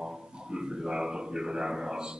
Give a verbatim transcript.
külföldi vállalatok jövedelme az